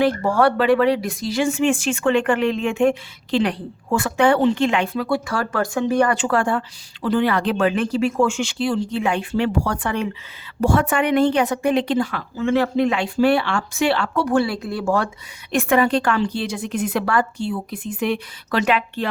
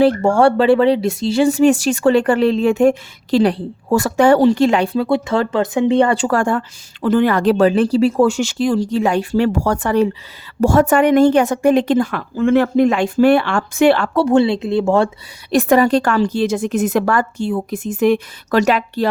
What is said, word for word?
एक बहुत बड़े बड़े डिसीजंस भी इस चीज़ को लेकर ले लिए थे कि नहीं, हो सकता है उनकी लाइफ में कोई थर्ड पर्सन भी आ चुका था। उन्होंने आगे बढ़ने की भी कोशिश की, उनकी लाइफ में बहुत सारे बहुत सारे नहीं कह सकते, लेकिन हाँ उन्होंने अपनी लाइफ में आपसे आपको भूलने के लिए बहुत इस तरह के काम किए, जैसे किसी से बात की हो, किसी से कॉन्टैक्ट किया